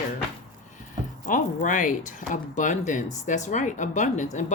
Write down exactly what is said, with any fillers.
All right, abundance. That's right, abundance. And